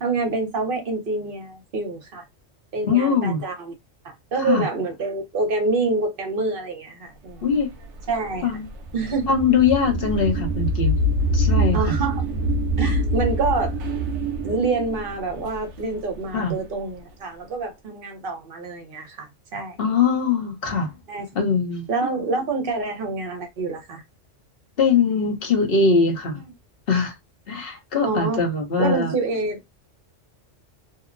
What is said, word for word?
ทำงานเป็นซอฟต์แวร์เอนจิเนียร์อยู่ค่ะเป็นงานประจำค่ะก็คือแบบเหมือนเป็นโปรแกรมมิ่งโปรแกรมเมอร์อะไรอย่างเงี้ยค่ะใช่ค่ะฟังดูยากจังเลยค่ะคุณกิฟต์ใช่ค่ะมันก็เรียนมาแบบว่าเรียนจบมาโดยตรงเนี่ยค่ะแล้วก็แบบทำงานต่อมาเลยอย่างเงี้ยค่ะใช่อ๋อค่ะใช่เออแล้วแล้วคุณการได้ทำงานอะไรอยู่ล่ะคะเป็น คิว เอ ค่ะก็อ๋ออาจจะแบบว่าแล้วเป็น คิว เอ